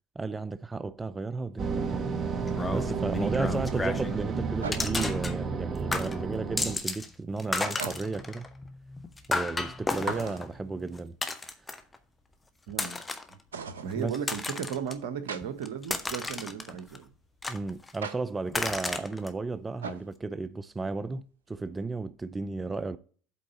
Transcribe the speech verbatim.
قال لي عندك حق وبتاع غيرها والدنيا بس فمواضيع ساعات تظبط دنيتك كده دي يعني جميله جدا بتديك نوع من انواع الحريه كده والاستقلاليه انا بحبه جدا. ما هي بقول لك الفكره طالما انت عندك الادوات اللازمه تقدر تعمل اللي انت عايزه. امم انا خلاص بعد كده قبل ما ابيض بقى هجيبك كده ايه تبص معايا برضو تشوف الدنيا وتديني رايك